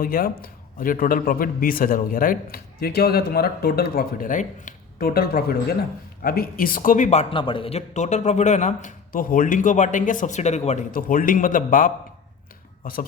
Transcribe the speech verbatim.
हो गया और ये टोटल प्रॉफिट बीस हज़ार हो गया, राइट। तो ये क्या हो गया तुम्हारा टोटल प्रॉफिट है, राइट, टोटल प्रॉफिट हो गया ना। अभी इसको भी बांटना पड़ेगा, जो टोटल प्रॉफिट है ना तो होल्डिंग को बांटेंगे, सब्सिडरी को बांटेंगे। तो होल्डिंग मतलब बाप और सब